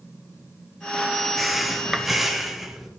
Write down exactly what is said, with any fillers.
(no speech)